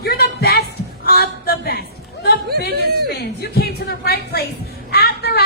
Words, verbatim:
You're the best of the best, the biggest fans. You came to the right place at the right